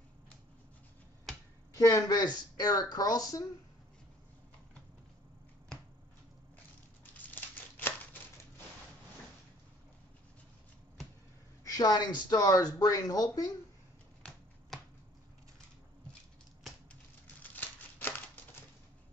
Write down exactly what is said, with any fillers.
Canvas, Erik Karlsson. Shining Stars, Braden Holtby.